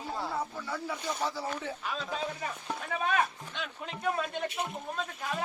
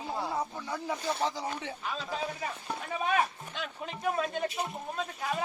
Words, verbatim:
அப்ப நடு நடத்த பார்த்தலாம் அவன் நான் குளிக்கும் மஞ்சளுக்கும் குங்குமத்துக்கு